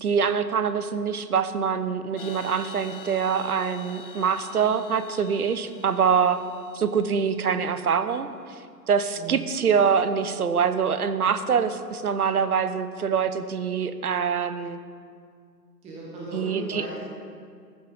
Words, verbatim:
Die Amerikaner wissen nicht, was man mit jemand anfängt, der ein Master hat, so wie ich, aber so gut wie keine Erfahrung. Das gibt's hier nicht so. Also, ein Master, das ist normalerweise für Leute, die, ähm Die irgendwann die die berufsreif